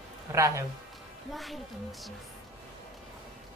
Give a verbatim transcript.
ラヘルラヘルと申します。